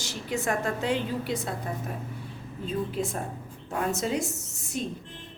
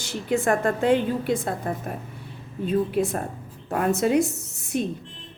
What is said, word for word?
She के साथ आता है, यू के साथ आता है, यू के साथ, तो आंसर इज सी।